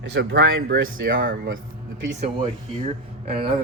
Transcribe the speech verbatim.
And so Brian breaks the arm with the piece of wood here and another